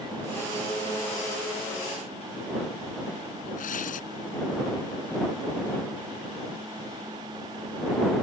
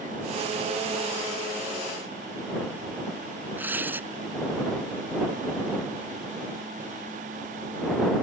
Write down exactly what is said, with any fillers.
(no speech)